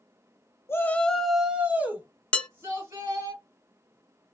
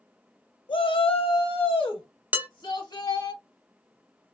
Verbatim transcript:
Woo! So fair.